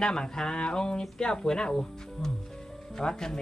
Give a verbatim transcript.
Nam mà kha ông kéo cuốn nào, các bác thân